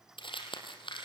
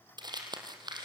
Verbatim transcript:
(no speech)